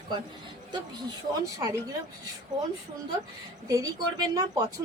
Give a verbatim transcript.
কর। তো ভীষণ শাড়িগুলো ভীষণ সুন্দর, দেরি করবেন না, পছন্দ